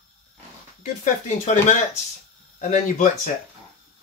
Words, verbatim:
Good fifteen, twenty minutes, and then you blitz it.